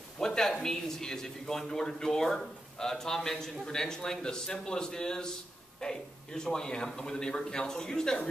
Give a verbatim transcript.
What that means is if you're going door to door, uh, Tom mentioned credentialing, the simplest is, hey, here's who I am, I'm with the neighborhood council. Use that